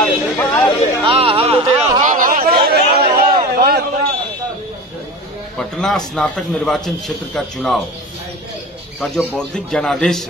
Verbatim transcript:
पटना स्नातक निर्वाचन क्षेत्र का चुनाव का जो बौद्धिक जनादेश